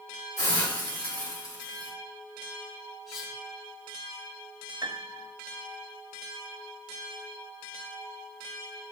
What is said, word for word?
(no speech)